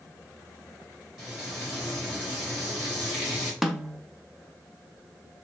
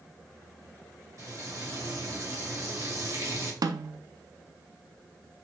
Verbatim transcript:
(no speech)